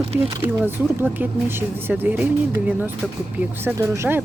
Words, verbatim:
копійок і лазур блакитний шістдесят дві гривні дев'яносто копійок. Все дорожає,